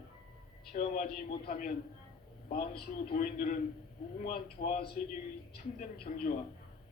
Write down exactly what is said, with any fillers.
체험하지 못하면 망수 도인들은 무궁한 조화 세계의 참된 경지와